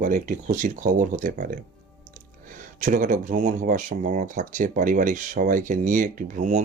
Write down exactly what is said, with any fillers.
বড় একটি খুশির খবর হতে পারে। ছোটোখাটো ভ্রমণ হবার সম্ভাবনা থাকছে। পারিবারিক সবাইকে নিয়ে একটি ভ্রমণ